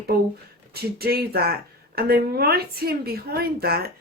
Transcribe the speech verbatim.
able to do that. And then right in behind that,